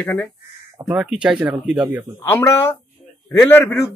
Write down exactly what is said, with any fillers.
এখানে আপনারা কি চাইছেন, এখন কি দাবি আপনাদের? আমরা রেলের বিরুদ্ধে